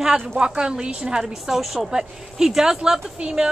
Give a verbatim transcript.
how to walk on leash and how to be social, but he does love the female.